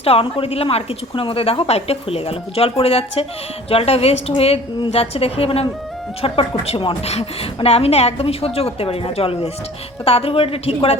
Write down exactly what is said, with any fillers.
On করে দিলাম, আর কিছুক্ষণের মধ্যে দেখো পাইপটা খুলে গেল, জল পড়ে যাচ্ছে, জলটা ওয়েস্ট হয়ে যাচ্ছে দেখে মানে ছটপট করছে মনটা, মানে আমি না একদমই সহ্য করতে পারি না জল ওয়েস্ট। তো তাড়াতাড়ি করে এটা ঠিক করা